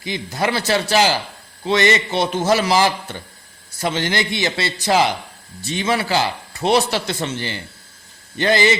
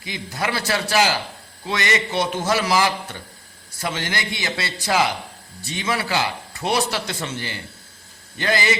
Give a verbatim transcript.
कि धर्म चर्चा को एक कौतूहल मात्र समझने की अपेक्षा जीवन का ठोस तथ्य समझें। यह एक